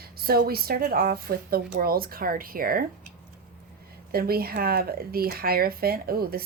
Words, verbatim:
So we started off with the World card here. Then we have the Hierophant. Oh, this